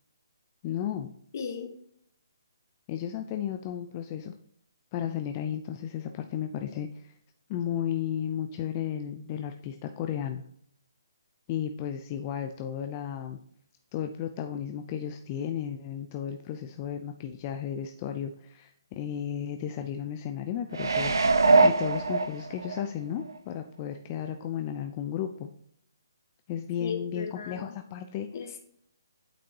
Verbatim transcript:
No, Sí, ellos han tenido todo un proceso para salir ahí, entonces esa parte me parece muy, muy chévere del, del artista coreano. Y pues igual todo la, todo el protagonismo que ellos tienen en todo el proceso de maquillaje, de vestuario, eh, de salir a un escenario, me parece, y todos los concursos que ellos hacen, ¿no? Para poder quedar como en algún grupo. Es sí, bien, es bien verdad. complejo esa parte. Es,